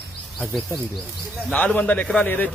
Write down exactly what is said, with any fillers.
అది పెట్టా వీడియో నాలుగు వందల ఎకరాలు ఏదైతే